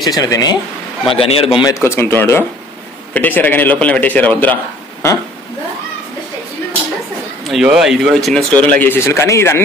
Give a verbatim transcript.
చేసిన తిని మా గనియాడు బొమ్మ ఎత్తుకొచ్చుకుంటున్నాడు. పెట్టేశారా కానీ లోపలనే పెట్టేశారా? వద్దురా. అయ్యో ఇది కూడా చిన్న స్టోరీ లాగా చేసేసాను కానీ ఇది